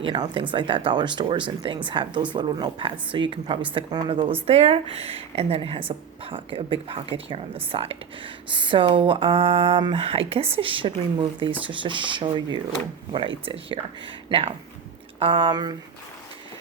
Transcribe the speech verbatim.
you know, things like that, dollar stores and things have those little notepads. So you can probably stick one of those there. And then it has a pocket, a big pocket here on the side. So um, I guess I should remove these just to show you what I did here. Now, um,